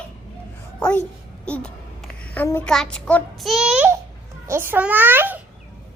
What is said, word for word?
ওই আমি কাজ করছি এ সময়